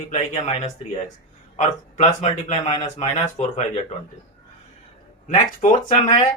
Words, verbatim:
Multiply किया minus three x और plus multiply minus minus four five या twenty. Next fourth सम है